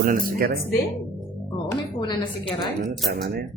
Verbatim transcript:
Puna na si Keray? Oo, may puna na si Keray. Hmm, tama na yan.